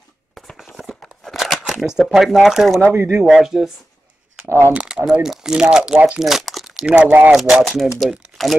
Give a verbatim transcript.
Mister Pipe Knocker, whenever you do watch this, um, I know you're not watching it, you're not live watching it, but I know